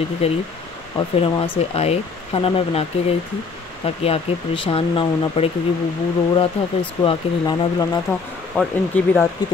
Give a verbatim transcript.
के करीब, और फिर हम वहाँ से आए। खाना मैं बना के गई थी ताकि आके परेशान ना होना पड़े, क्योंकि बूबू रो रहा था, फिर इसको आके नहलाना धुलाना था और इनकी भी रात की